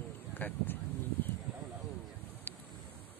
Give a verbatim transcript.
Cut.